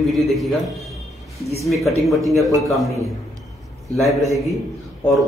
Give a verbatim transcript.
video देखिएगा जिसमें cutting वटिंग का कोई काम नहीं है, लाइव रहेगी और